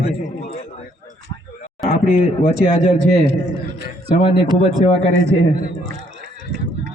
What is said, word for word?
આપણી વચ્ચે હાજર છે, સમાજની ખૂબ જ સેવા કરે છે।